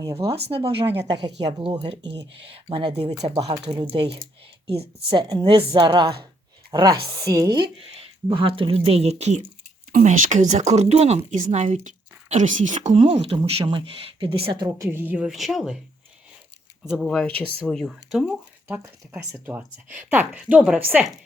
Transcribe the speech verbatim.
Моє власне бажання, так як я блогер і мене дивиться багато людей, і це не за Росії, багато людей, які мешкають за кордоном і знають російську мову, тому що ми п'ятдесят років її вивчали, забуваючи свою. Тому так, така ситуація. Так, добре, все.